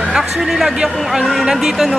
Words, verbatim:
Actually, lagi akong ano, nandito no,